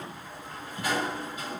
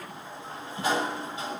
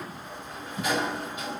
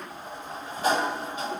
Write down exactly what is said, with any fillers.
(no speech)